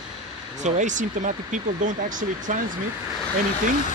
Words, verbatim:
So asymptomatic people don't actually transmit anything.